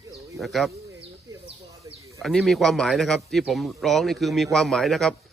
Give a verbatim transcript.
นะครับอันนี้มีความหมายนะครับที่ผมร้องนี่คือมีความหมายนะครับ